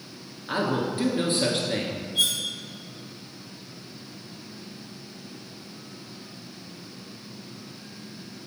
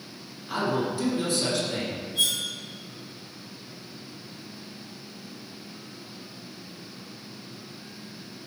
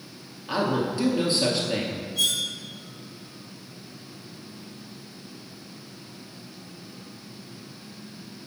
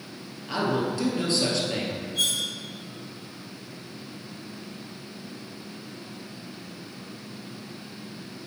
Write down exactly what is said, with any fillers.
I will do no such thing.